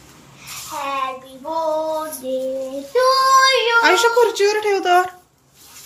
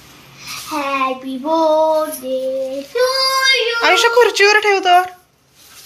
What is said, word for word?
Happy birthday to you. आयुष्य खुर्चीवर ठेवतो.